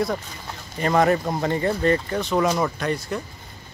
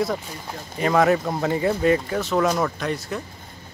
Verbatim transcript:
sir M R F company के bag के सोलह नौ अट्ठाईस के